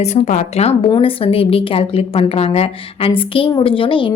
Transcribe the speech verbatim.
பார்க்கலாம் போனஸ் வந்து எப்படி கால்குலேட் பண்ணுறாங்க அண்ட் ஸ்கீம் முடிஞ்சோன்னே